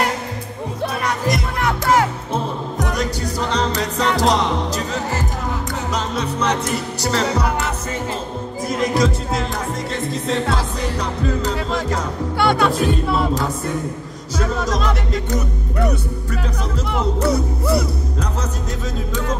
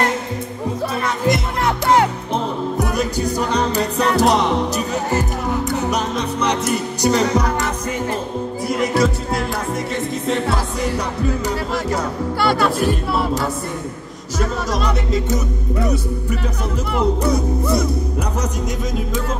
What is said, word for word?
Pour son avenir encore. On voudrait que tu sois un mètre sans toi. Tu veux être ma meuf m'a dit, tu m'aimes pas assez. On dirait que tu t'es lassé, qu'est-ce qui s'est passé? T'as plus le même regard quand t'as fini de m'embrasser. Je m'endors avec mes coups de blues, plus personne ne croit au coup de foudre. La voisine est venue me voir